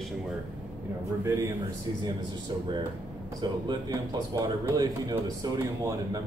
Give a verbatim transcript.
where, you know, rubidium or cesium is just so rare. So lithium plus water, really if you know the sodium one and